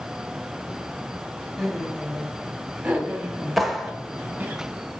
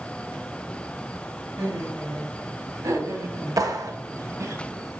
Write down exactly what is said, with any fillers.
Mm-mm.